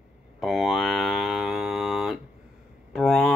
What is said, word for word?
Bron. Bron.